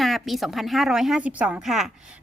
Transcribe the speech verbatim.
นาปี สองพันห้าร้อยห้าสิบสอง ค่ะ